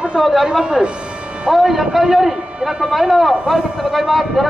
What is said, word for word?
であります大井夜間より皆様へのご挨拶でございます。